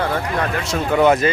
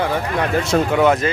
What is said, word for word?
રથના દર્શન કરવા જઈ